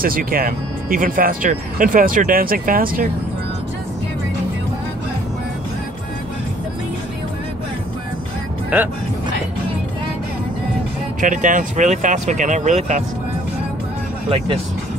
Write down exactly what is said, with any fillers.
as you can. Even faster and faster, dancing faster. Huh? Try to dance really fast, McKenna, really fast. Like this.